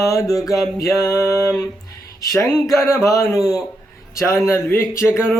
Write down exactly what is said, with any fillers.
ಪಾದುಕಾಭ್ಯಾಂ. ಶಂಕರ ಭಾನು channel ವೀಕ್ಷಕರು